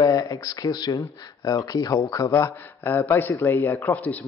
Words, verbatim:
Execution or keyhole cover. Uh, basically, uh, Crofties